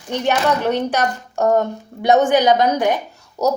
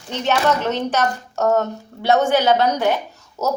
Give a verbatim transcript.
ನೀವು ಯಾವಾಗಲೂ ಇಂಥ ಬ್ಲೌಸ್ ಎಲ್ಲ ಬಂದರೆ